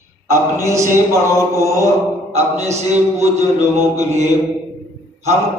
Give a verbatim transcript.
अपने से बड़ों को, अपने से पूज्य लोगों के लिए हम